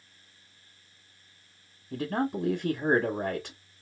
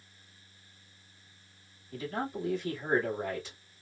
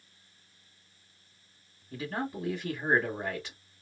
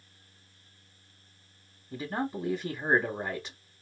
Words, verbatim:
He did not believe he heard aright.